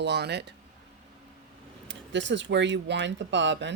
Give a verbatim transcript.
on it. This is where you wind the bobbin.